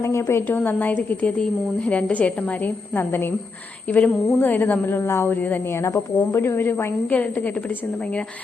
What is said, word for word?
തുടങ്ങിയപ്പോൾ ഏറ്റവും നന്നായിട്ട് കിട്ടിയത് ഈ മൂന്ന് രണ്ട് ചേട്ടന്മാരെയും നന്ദനയും. ഇവർ മൂന്ന് പേര് തമ്മിലുള്ള ആ ഒരു ഇത് തന്നെയാണ്. അപ്പോൾ പോകുമ്പോഴും ഇവർ ഭയങ്കരമായിട്ട് കെട്ടിപ്പിടിച്ചെന്ന് ഭയങ്കര